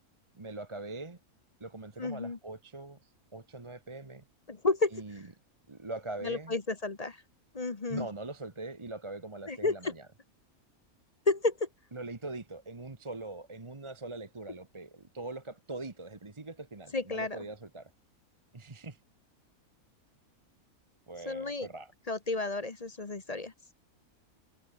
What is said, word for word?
Me lo acabé, lo comencé como a las Ujú. ocho, ocho, nueve pm y lo No lo acabé. pudiste soltar. Ujú. No, no lo solté y lo acabé como a las seis de la mañana. Lo leí todito, en un solo en una sola lectura, lo pe todos los cap todito, desde el principio hasta el final, Sí, no lo claro. podía soltar. Son Fue fue muy raro. cautivadores esas historias.